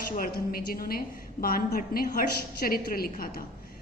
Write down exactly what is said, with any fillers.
हर्षवर्धन में, जिन्होंने बाण भट्ट ने हर्ष चरित्र लिखा था।